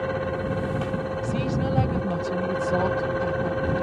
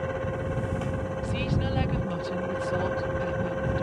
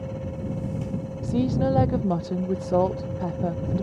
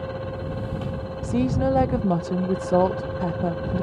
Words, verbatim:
Season a leg of mutton with salt, pepper, and